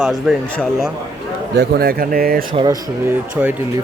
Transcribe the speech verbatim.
আসবে ইনশাআল্লাহ। দেখুন এখানে সরাসরি ছয়টি লিফট